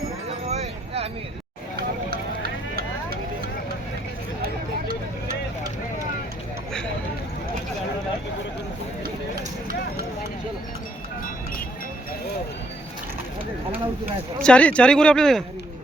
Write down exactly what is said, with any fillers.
चारी चारी गोरे आपल्या